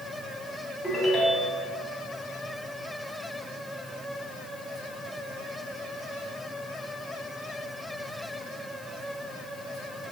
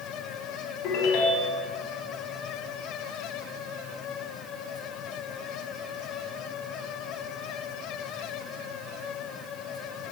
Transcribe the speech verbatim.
(no speech)